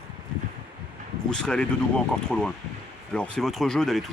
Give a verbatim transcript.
vous serez allé de nouveau encore trop loin. Alors c'est votre jeu d'aller tout